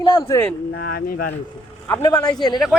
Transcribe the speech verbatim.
আনছেন না আমি বানাইছি আপনি বানাইছেন এটা